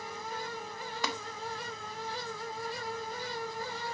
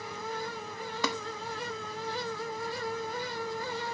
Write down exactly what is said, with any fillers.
(no speech)